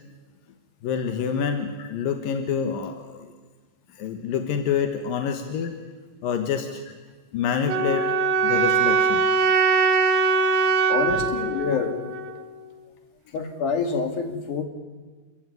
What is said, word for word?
Will human look into uh, look into it honestly, or just manipulate the reflection? Honesty is rare, but price often forces